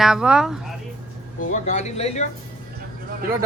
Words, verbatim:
આવો ઓવા ગાડી લઈ લ્યો.